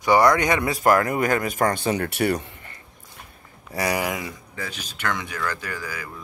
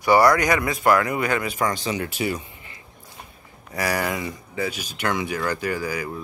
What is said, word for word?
So I already had a misfire. I knew we had a misfire on cylinder two. And that just determines it right there that it was